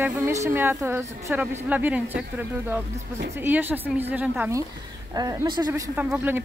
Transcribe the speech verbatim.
Jakbym jeszcze miała to przerobić w labiryncie, który był do dyspozycji i jeszcze z tymi zwierzętami, myślę, że byśmy tam w ogóle nie